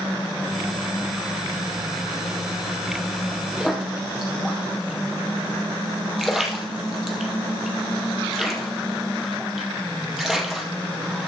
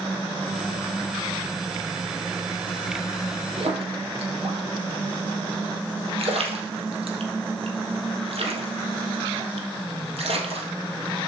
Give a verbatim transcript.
(no speech)